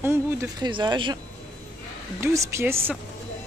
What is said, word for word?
Embout de fraisage, douze pièces.